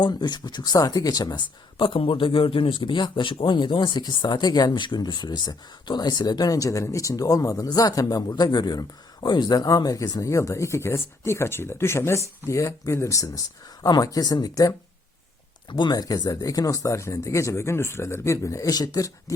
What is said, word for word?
on üç buçuk saati geçemez. Bakın burada gördüğünüz gibi yaklaşık on yedi on sekiz saate gelmiş gündüz süresi. Dolayısıyla dönencelerin içinde olmadığını zaten ben burada görüyorum. O yüzden A merkezine yılda iki kez dik açıyla düşemez diyebilirsiniz. Ama kesinlikle bu merkezlerde ekinoks tarihlerinde gece ve gündüz süreleri birbirine eşittir.